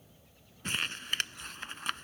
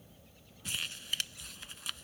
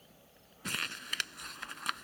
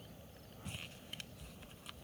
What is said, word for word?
(no speech)